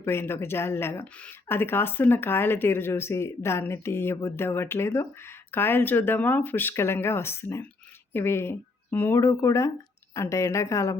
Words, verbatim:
పోయింది ఒక జాలిలాగా. అది కాస్తున్న కాయల తీరు చూసి దాన్ని తీయబుద్ధి అవ్వట్లేదు. కాయలు చూద్దామా పుష్కలంగా వస్తున్నాయి. ఇవి మూడు కూడా అంటే ఎండాకాలం